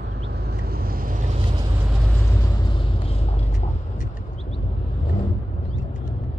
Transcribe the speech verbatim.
(no speech)